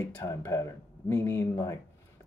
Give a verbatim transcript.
time pattern, meaning like